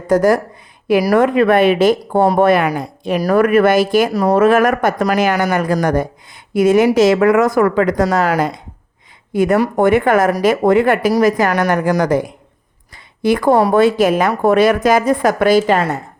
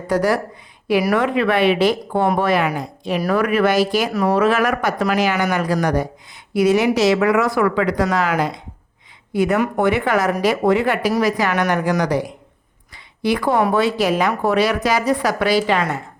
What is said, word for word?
അടുത്തത് എണ്ണൂറ് രൂപയുടെ കോംബോയാണ്. എണ്ണൂറ് രൂപയ്ക്ക് നൂറ് കളർ പത്ത് മണിയാണ് നൽകുന്നത്. ഇതിലും ടേബിൾ റോസ് ഉൾപ്പെടുത്തുന്നതാണ്. ഇതും ഒരു കളറിൻ്റെ ഒരു കട്ടിങ് വെച്ചാണ് നൽകുന്നത്. ഈ കോംബോയ്ക്കെല്ലാം കൊറിയർ ചാർജ് സെപ്പറേറ്റ് ആണ്.